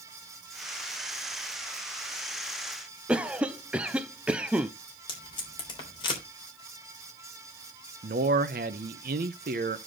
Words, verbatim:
Nor had he any fear